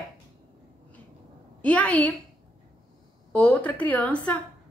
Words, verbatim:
E aí, outra criança